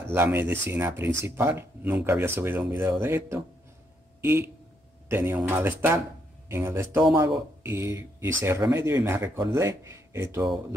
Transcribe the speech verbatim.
la medicina principal. Nunca había subido un video de esto y tenía un malestar en el estómago y hice el remedio y me recordé. Esto